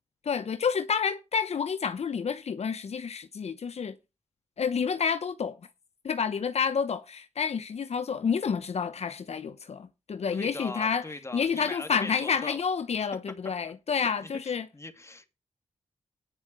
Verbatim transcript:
对对，就是当然但是我跟你讲，就是理论是理论，实际是实际，就是呃，理论大家都懂，对吧？理论大家都懂，但是你实际操作，你怎么知道它是在右侧，对不对？也许对的它对的，也许它就你买了就反弹一下，它是左侧。又跌了，对不对？对啊，就是你